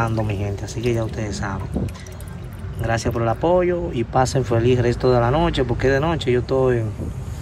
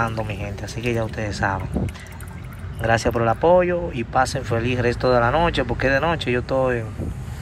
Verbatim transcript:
mi gente, así que ya ustedes saben. Gracias por el apoyo y pasen feliz el resto de la noche, porque de noche yo estoy